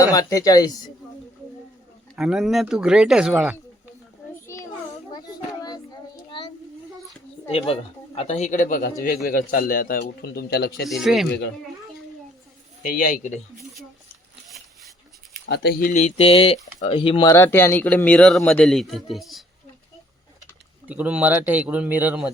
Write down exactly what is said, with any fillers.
अठ्ठेचाळीस. अनन्या तू ग्रेट आहेस बाळा. हे बघा आता इकडे बघा वेगवेगळं चाललंय. आता उठून तुमच्या लक्षात येईल वेगवेगळं. हे या इकडे. आता ही लिहिते ही मराठी आणि इकडे मिरर मध्ये लिहिते तेच. तिकडून मराठी इकडून मिरर मध्ये.